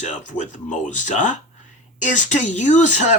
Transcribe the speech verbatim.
stuff with Moza is to use her